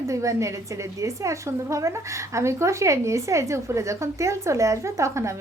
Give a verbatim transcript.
দুইবার নেড়ে চেড়ে দিয়েছি আর সুন্দরভাবে না আমি কষিয়ে নিয়েছি। এই যে উপরে যখন তেল চলে আসবে তখন আমি